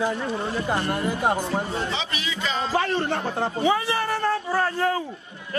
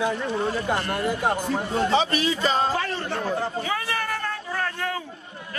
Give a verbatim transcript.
Nani huronye kana, nani ka huronye. Abi ka. Bayu na patra. Wanya na na pura nyeu.